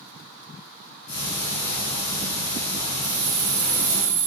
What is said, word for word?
(no speech)